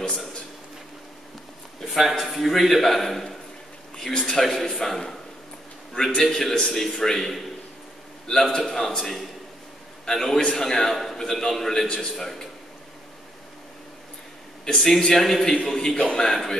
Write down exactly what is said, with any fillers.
wasn't. In fact, if you read about him, he was totally fun, ridiculously free, loved to party, and always hung out with the non-religious folk. It seems the only people he got mad with